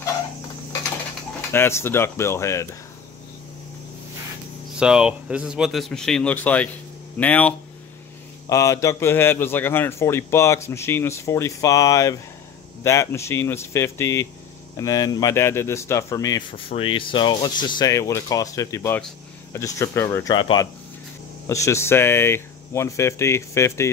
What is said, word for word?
That's the duckbill head. So this is what this machine looks like now. Uh, duckbill head was like a hundred forty bucks. Machine was forty-five. That machine was fifty. And then my dad did this stuff for me for free. So let's just say it would have cost fifty bucks. I just tripped over a tripod. Let's just say one fifty, fifty.